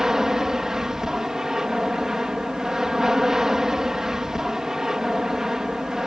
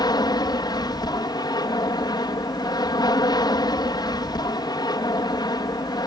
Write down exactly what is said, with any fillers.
(no speech)